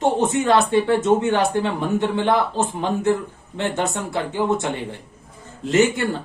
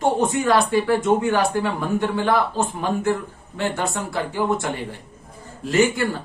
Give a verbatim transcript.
तो उसी रास्ते पे, जो भी रास्ते में मंदिर मिला, उस मंदिर में दर्शन करके वो चले गए। लेकिन